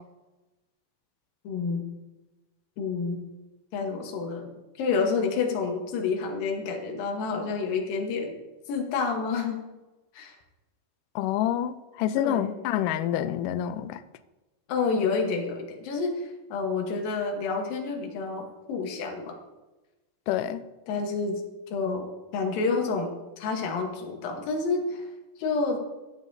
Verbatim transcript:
嗯嗯，该怎么说呢？就有的时候你可以从字里行间感觉到他好像有一点点自大吗？哦，还是那种对，大男人的那种感觉。嗯，有一点，有一点，就是呃，我觉得聊天就比较互相嘛，对，但是就感觉有种他想要主导，但是就